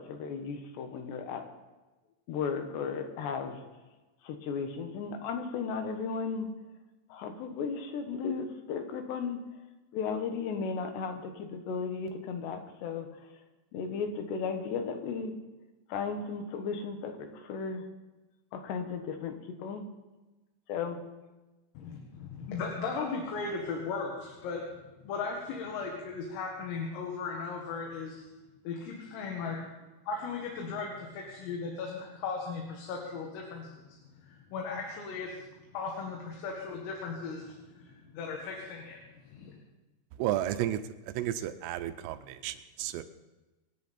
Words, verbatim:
are very useful when you're at work or have situations. And honestly, not everyone probably should lose their grip on reality and may not have the capability to come back. So maybe it's a good idea that we find some solutions that work for all kinds of different people. So That, that'll be great if it works, but what I feel like is happening over and over is they keep saying, like, how can we get the drug to fix you that doesn't cause any perceptual differences? When actually it's often the perceptual differences that are fixing it. Well, I think it's I think it's an added combination. So